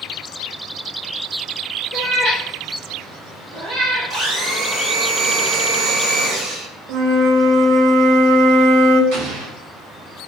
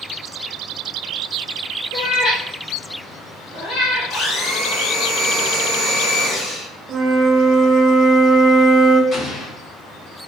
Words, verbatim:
(no speech)